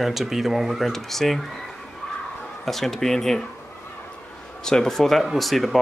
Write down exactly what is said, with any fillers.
going to be the one we're going to be seeing. That's going to be in here. So before that, we'll see the